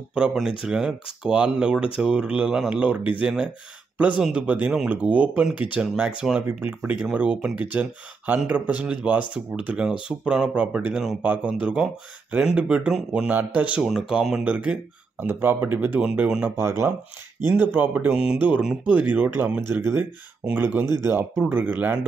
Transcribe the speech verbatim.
சூப்பராக பண்ணி வச்சுருக்காங்க. வாலில் கூட செவருலலாம் நல்ல ஒரு டிசைனு. ப்ளஸ் வந்து பார்த்திங்கன்னா உங்களுக்கு ஓப்பன் கிச்சன், மேக்ஸிமமான பீப்புளுக்கு பிடிக்கிற மாதிரி ஓப்பன் கிச்சன் ஹண்ட்ரட் பர்சன்டேஜ் வாஸ்து கொடுத்துருக்காங்க. சூப்பரான ப்ராப்பர்ட்டி தான் நம்ம பார்க்க வந்திருக்கோம். ரெண்டு பெட்ரூம், ஒன்று அட்டாச்சு, ஒன்று காமன் இருக்குது. அந்த ப்ராப்பர்ட்டி பற்றி ஒன் பை ஒன்னாக பார்க்கலாம். இந்த ப்ராப்பர்ட்டி வந்து ஒரு முப்பது அடி ரோட்டில் அமைஞ்சிருக்குது. உங்களுக்கு வந்து இது அப்ரூவ்ட் இருக்குது லேண்ட்